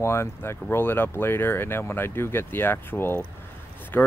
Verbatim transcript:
one. I could roll it up later, and then when I do get the actual